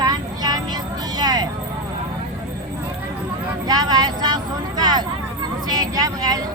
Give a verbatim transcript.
क्या मिलती है। जब ऐसा सुनकर उसे जब